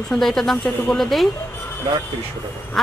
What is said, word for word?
সুন্দর, এটার দামটা একটু বলে দেই। আটত্রিশশো টাকা।